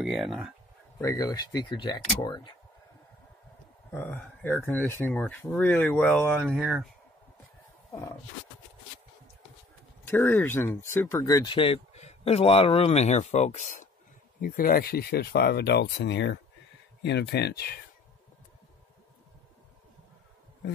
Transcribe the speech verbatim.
Again, a regular speaker jack cord. Uh, air conditioning works really well on here. Uh, interior's in super good shape. There's a lot of room in here, folks. You could actually fit five adults in here in a pinch.